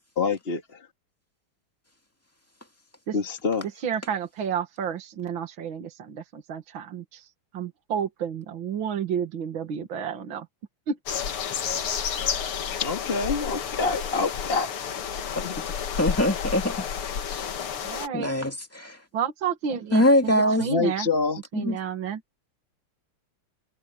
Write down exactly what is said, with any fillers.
I like it. This, Good stuff. This here I'm probably gonna pay off first, and then I'll trade and get something different. So I'm trying. I'm, I'm hoping. I want to get a B M W, but I don't know. Okay. Okay. Okay. All right. Nice. Well, I'll talk to you again. All right, guys. Between, right, now, between now and then.